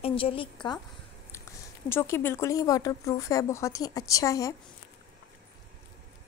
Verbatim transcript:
Angelic का, जो कि बिल्कुल ही वाटरप्रूफ है, बहुत ही अच्छा है।